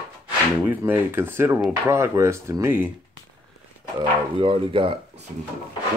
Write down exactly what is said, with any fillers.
I mean, we've made considerable progress to me. Uh, we already got some